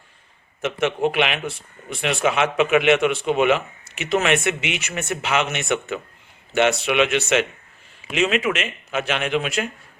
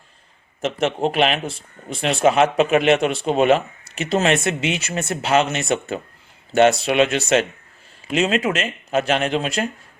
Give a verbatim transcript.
तब तक वो क्लाइंट उस उसने उसका हाथ पकड़ लिया तो उसको बोला कि तुम ऐसे बीच में से भाग नहीं सकते हो। The astrologer said, leave me today, आज जाने दो मुझे,